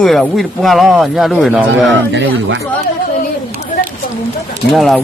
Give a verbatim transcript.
对了，为了不干了，人家都有那个。人家啦。